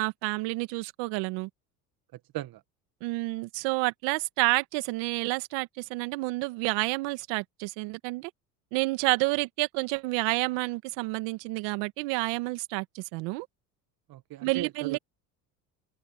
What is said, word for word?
నా ఫ్యామిలీని చూసుకోగలను. ఖచ్చితంగా. హ్మ్. సో, అట్లా స్టార్ట్ చేశాను. నేనెలా స్టార్ట్ చేశానంటే, ముందు వ్యాయామాలు స్టార్ట్ చేశా. ఎందుకంటే, నేను చదువు రీత్యా కొంచెం వ్యాయామానికి సంబంధించింది గాబట్టి, వ్యాయామాలు స్టార్ట్ చేశాను. ఓకే. అంటే మెల్లి మెల్లి చదువు